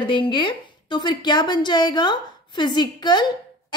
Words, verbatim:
देंगे तो फिर क्या बन जाएगा, फिजिकल